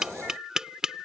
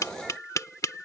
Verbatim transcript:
(no speech)